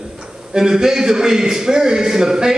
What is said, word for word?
And the things that we experience and the pain